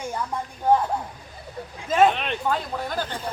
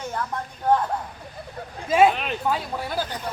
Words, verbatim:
ஏமாத்தீங்க. டேய் வாய் முறை என்னடா பேசுற?